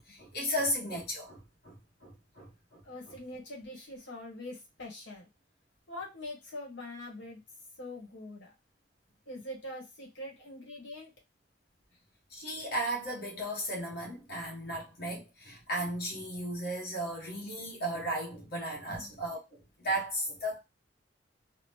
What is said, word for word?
It's her signature. A signature dish is always special. What makes your banana bread so good? Is it a secret ingredient? She adds a bit of cinnamon and nutmeg, and she uses uh, really uh, ripe bananas. Uh, that's the